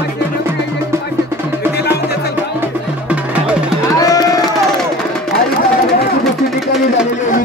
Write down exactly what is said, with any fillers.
झालेली